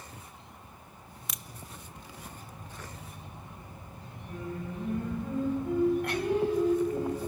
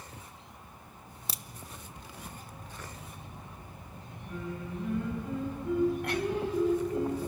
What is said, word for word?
(no speech)